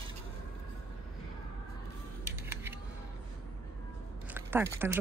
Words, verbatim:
Так, также